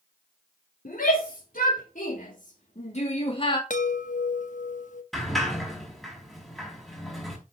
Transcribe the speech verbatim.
Mister Penis, do you have...